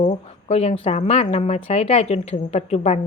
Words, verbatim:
ก็ยังสามารถนำมาใช้ได้จนถึงปัจจุบัน